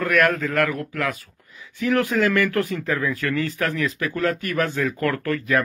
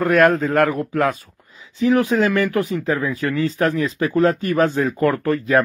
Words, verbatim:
real de largo plazo, sin los elementos intervencionistas ni especulativas del corto ya